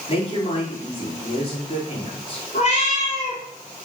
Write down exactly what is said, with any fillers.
Make your mind easy. He is in good hands.